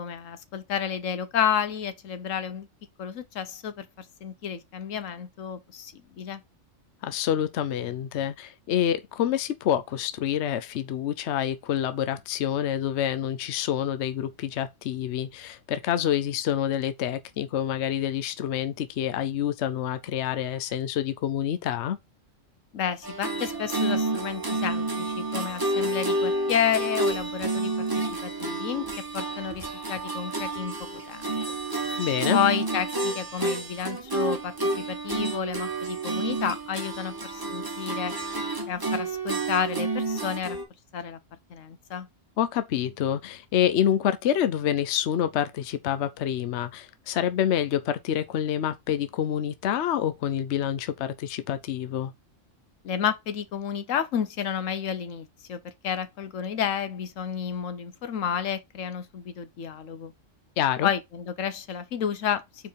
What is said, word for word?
come ascoltare le idee locali e celebrare ogni piccolo successo per far sentire il cambiamento possibile. Assolutamente. E come si può costruire fiducia e collaborazione dove non ci sono dei gruppi già attivi? Per caso esistono delle tecniche o magari degli strumenti che aiutano a creare senso di comunità? Beh, si parte spesso da strumenti semplici come assemblee di quartiere o laboratori partecipativi che portano risultati concreti in poco tempo. Bene. Poi tecniche come il bilancio partecipativo o le mappe di comunità aiutano a far sentire e a far ascoltare le persone e a rafforzare l'appartenenza. Ho capito. E in un quartiere dove nessuno partecipava prima, sarebbe meglio partire con le mappe di comunità o con il bilancio partecipativo? Le mappe di comunità funzionano meglio all'inizio perché raccolgono idee e bisogni in modo informale e creano subito dialogo. Chiaro? Poi, quando cresce la fiducia, si